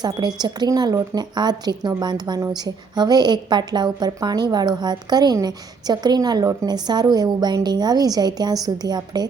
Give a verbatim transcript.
આપણે ચકરીના લોટને આ રીતનો બાંધવાનો છે। હવે એક પાટલા ઉપર પાણીવાળો હાથ કરીને ચકરીના લોટને સારું એવું બાઇન્ડિંગ આવી જાય ત્યાં સુધી આપણે